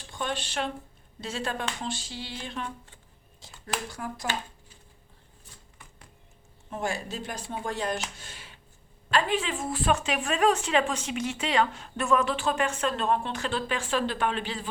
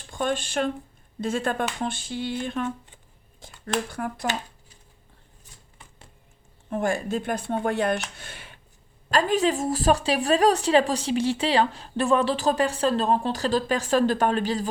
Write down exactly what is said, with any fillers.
proche, des étapes à franchir, le printemps, ouais, déplacement, voyage. Amusez-vous, sortez. Vous avez aussi la possibilité hein, de voir d'autres personnes, de rencontrer d'autres personnes de par le biais de